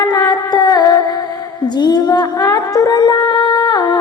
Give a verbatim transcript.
जीव आतुरला